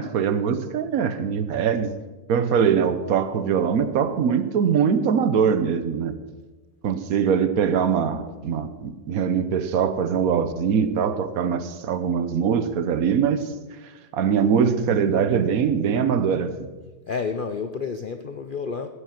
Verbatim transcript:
Foi a música, é, New Reggae. Como eu falei, né? Eu toco violão, mas toco muito, muito amador mesmo, né? Consigo ali pegar uma, uma reunião pessoal, fazer um luauzinho e tal, tocar umas, algumas músicas ali, mas a minha musicalidade é bem, bem amadora, assim. É, não, eu, por exemplo, no violão,